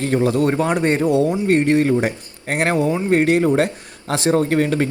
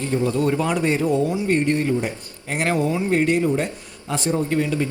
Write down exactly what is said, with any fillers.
ുള്ളത് ഒരുപാട് പേര് ഓൺ വീഡിയോയിലൂടെ എങ്ങനെ ഓൺ വീഡിയോയിലൂടെ അസിറോയ്ക്ക് വീണ്ടും